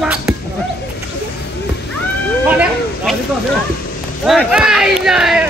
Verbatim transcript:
พอแล้วพอแล้วก่อนด้วยเฮ้ย